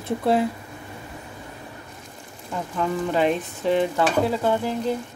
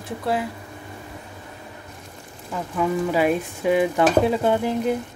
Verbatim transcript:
चुका है। अब हम राइस दम पे लगा देंगे।